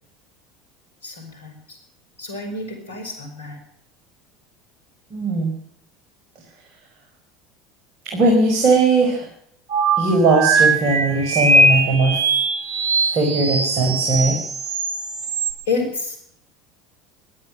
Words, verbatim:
sometimes. So I need advice on that. Hmm. When you say you lost your family, you're saying in like a more figurative sense, right? It's